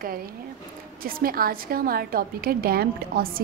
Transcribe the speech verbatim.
कर रहे हैं, जिसमें आज का हमारा टॉपिक है डैम्प्ड ऑसिलेशन।